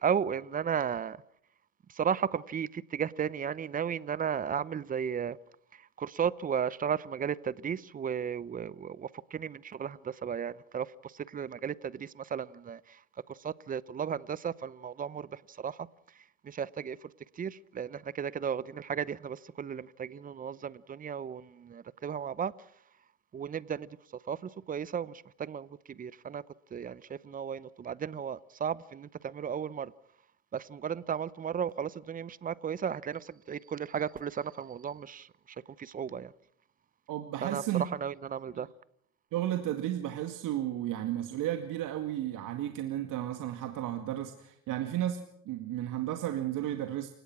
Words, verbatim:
او ان انا بصراحة كان في في اتجاه تاني، يعني ناوي ان انا اعمل زي كورسات واشتغل في مجال التدريس و- و- و- وافكني من شغل هندسة بقى. يعني انت لو بصيت لمجال التدريس مثلا ككورسات لطلاب هندسة فالموضوع مربح بصراحة، مش هيحتاج ايفورت كتير لان احنا كده كده واخدين الحاجة دي، احنا بس كل اللي محتاجينه ننظم الدنيا ونرتبها مع بعض ونبدأ ندي كورسات، فهو فلوسه كويسة ومش محتاج مجهود كبير. فأنا كنت يعني شايف إن هو واي نوت. وبعدين هو صعب في إن أنت تعمله أول مرة، بس مجرد أنت عملته مرة وخلاص الدنيا مشيت معاك كويسة هتلاقي نفسك بتعيد كل الحاجة كل سنة، فالموضوع مش مش هيكون فيه صعوبة يعني. أو فأنا بحس بصراحة ان ناوي إن أنا أعمل ده. شغل التدريس بحسه يعني مسؤولية كبيرة قوي عليك، ان انت مثلا حتى لو هتدرس، يعني في ناس من هندسة بينزلوا يدرسوا